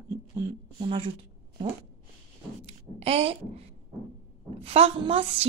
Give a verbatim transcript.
on, on ajoute on. Et pharmacie.